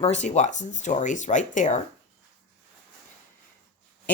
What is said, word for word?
Mercy Watson stories right there.